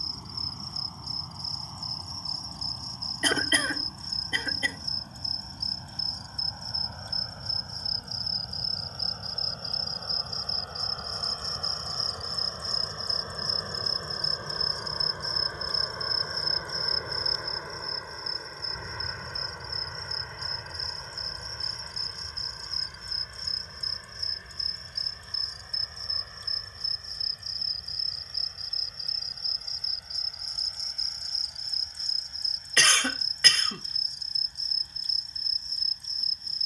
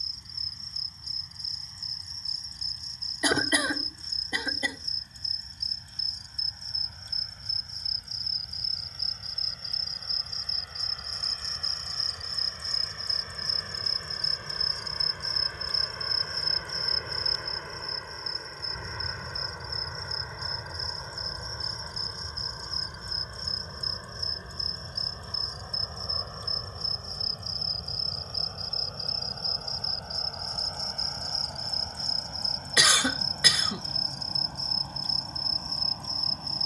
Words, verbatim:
(no speech)